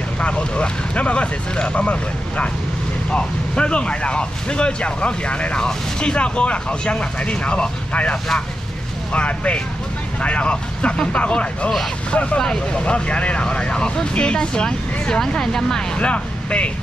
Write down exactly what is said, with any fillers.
大头头啊，两百块谁吃的？棒棒腿，来，哦，再购买啦哦，那个讲烤起来的啦哦，气炸锅啦，烤箱啦，彩电啦，好不好？来啦，啦，来八，来啦哈，十五百块来就好啦，棒棒腿烤起来的啦，来啦哈。你不吃，但喜欢喜欢看人家卖啊。啦，八。